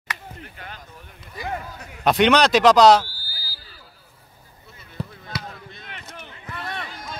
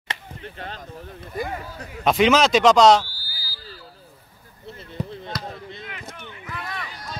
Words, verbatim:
Afirmate, papá.